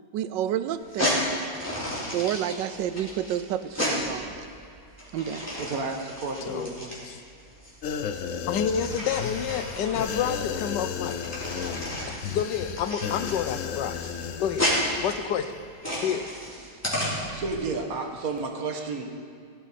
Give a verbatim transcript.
we overlook things. Or, like I said, we put those puppet shows on. I'm done. Can I ask a question? I ain't answered that one yet. And now Roger come off my. Go ahead. I'm, I'm going after Roger. Go ahead. What's the question? Here. So, yeah, I, so my question